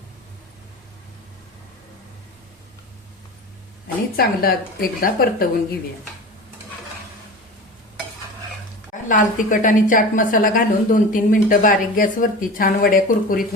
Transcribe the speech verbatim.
आणि चांगलं एकदा परतवून घेऊया. लाल तिखट आणि चाट मसाला घालून दोन तीन मिनिटं बारीक गॅसवरती छान वड्या कुरकुरीत